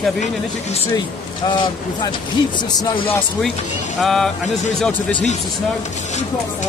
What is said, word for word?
Kevin, and as you can see, uh, we've had heaps of snow last week, uh, and as a result of this heaps of snow, we've got uh,